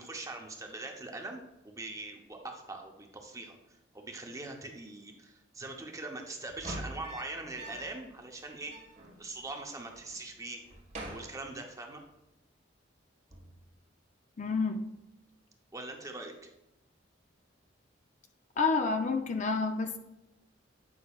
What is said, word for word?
بيخش على مستقبلات الالم وبيوقفها او بيطفيها او بيخليها تقي زي ما تقولي كده، ما تستقبلش انواع معينه من الالام علشان ايه؟ الصداع مثلا ما تحسيش بيه والكلام ده، فاهمه؟ امم ولا انت ايه رايك؟ اه ممكن اه بس